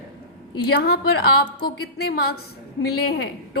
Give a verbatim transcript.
यहाँ पर आपको कितने मार्क्स मिले हैं?